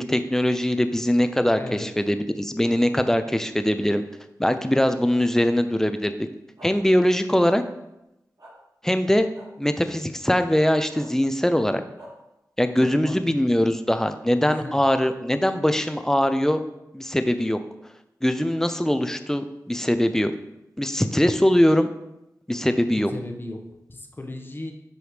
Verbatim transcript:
teknolojiyle bizi ne kadar keşfedebiliriz? Beni ne kadar keşfedebilirim? Belki biraz bunun üzerine durabilirdik. Hem biyolojik olarak hem de metafiziksel veya işte zihinsel olarak. Ya gözümüzü bilmiyoruz daha. Neden ağrı, neden başım ağrıyor? Bir sebebi yok. Gözüm nasıl oluştu? Bir sebebi yok. Bir stres oluyorum. Bir sebebi yok. Bir sebebi yok. Psikoloji